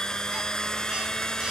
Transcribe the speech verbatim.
(no speech)